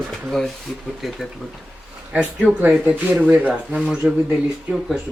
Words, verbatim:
Пластик вот этот вот. А стекла это первый раз. Нам уже выдали стекла, чтобы